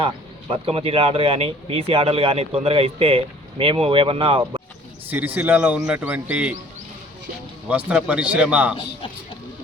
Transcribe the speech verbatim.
బతుకమ్మ చీర ఆర్డర్ కానీ పీసీ ఆర్డర్లు కానీ తొందరగా ఇస్తే మేము ఏమన్నా. సిరిసిల్లలో ఉన్నటువంటి వస్త్ర పరిశ్రమ